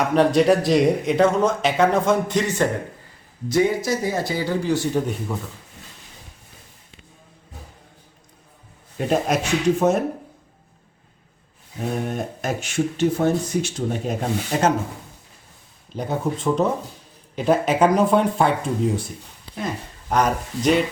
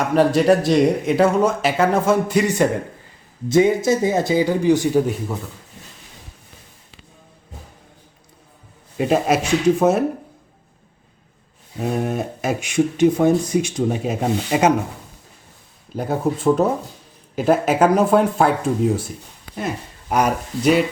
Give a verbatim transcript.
আপনার যেটা জের এটা হলো একান্ন পয়েন্ট থ্রি সেভেন জের চাইতে। আচ্ছা এটার বিওসিটা দেখি কত, এটা একষট্টি পয়েন্ট একষট্টি পয়েন্ট সিক্স টু নাকি একান্ন, একান্ন লেখা খুব ছোট, এটা একান্ন পয়েন্ট ফাইভ টু বিওসি। হ্যাঁ, আর যে